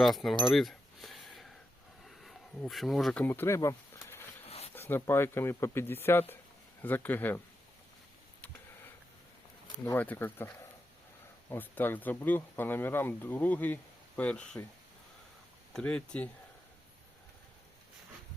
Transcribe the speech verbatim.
Нас не горить. В общем, може кому треба. З напайками по п'ятдесят за кг. Давайте как-то ось так зроблю. По номерам другий, перший, третій.